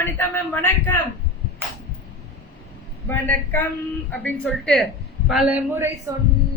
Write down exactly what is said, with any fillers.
Anitha ma'am வணக்கம் வணக்கம் அப்படின்னு சொல்லிட்டு பல முறை சொன்ன